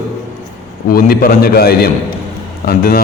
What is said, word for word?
ഊന്നിപ്പറഞ്ഞ കാര്യം അന്ത്യനാൾ